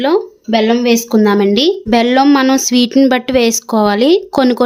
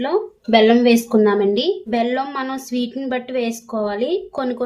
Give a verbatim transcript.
బెల్లం వేసుకుందామండి. బెల్లం మనం స్వీట్ని బట్టి వేసుకోవాలి. కొన్ని